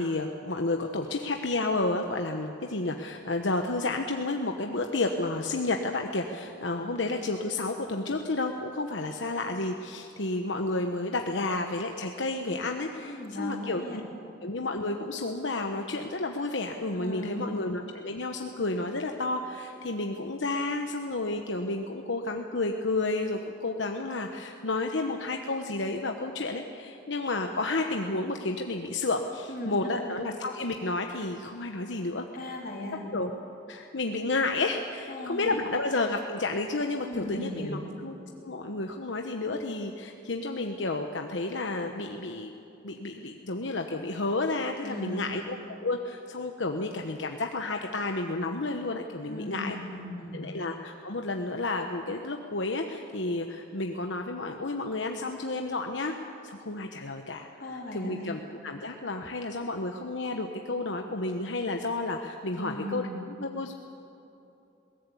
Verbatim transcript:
Thì, ờ, mọi người có tổ chức happy hour á, gọi là, cái gì nhỉ? Ờ, giờ thư giãn chung ấy, một cái bữa tiệc, ờ, sinh nhật á bạn kìa. Ờ, hôm đấy là chiều thứ Sáu của tuần trước chứ đâu, cũng không phải là xa lạ gì. Thì mọi người mới đặt gà với lại trái cây về ăn ấy. Ừm, Xong rồi, kiểu như rồi. kiểu như, mọi người cũng xúm vào nói chuyện rất là vui vẻ. Ừ, mà mình thấy mọi người nói Ừm. chuyện với nhau xong cười nói rất là to, thì mình cũng ra, xong rồi, kiểu, mình cũng cố gắng cười cười, rồi cũng cố gắng là nói thêm một hai câu gì đấy vào câu chuyện ấy. Nhưng mà có hai tình huống mà khiến cho mình bị sượng. Ừm, Một á, đó là sau khi mình nói thì không ai nói gì nữa. À, vậy Xong à? rồi mình bị ngại ấy, không biết là bạn đã bao giờ gặp tình trạng đấy chưa? Nhưng mà, kiểu, Ừm, tự mình nhiên mình nói hiểu. xong xong mọi người không nói gì nữa thì khiến cho mình, kiểu, cảm thấy là bị bị bị bị bị, giống như là, kiểu, bị hớ ra, thế là mình ngại vô Ừm. cùng luôn. Xong, kiểu như cả mình cảm giác là hai cái tai mình nó nóng lên luôn ấy, kiểu, mình bị ngại. Ừm, mình Với lại hiểu. là có một lần nữa là, ừm, cái lúc cuối ấy, thì mình có nói với mọi "Ôi, mọi người ăn xong chưa? Em dọn nhá." Xong không ai trả lời cả. À, vậy Thì mình, kiểu, hả? cảm giác là hay là do mọi người không nghe được cái câu nói của mình, hay là do là mình hỏi cái câu đấy Ừm. cũng hơi vô dụ